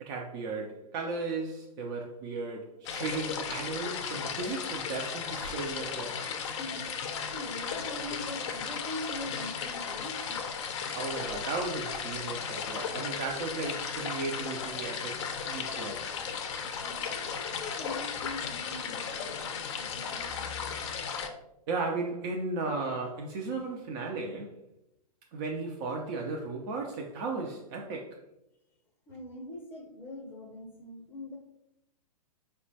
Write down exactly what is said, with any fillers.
It had weird colors, there were weird shadings of animals, and physics was definitely still as well. Oh my god, that was a genius as well. I mean, that was like creativity at its peak level. Yeah, I mean, in uh, in season one finale, when he fought the other robots, like that was epic. And when he said Will Robinson in the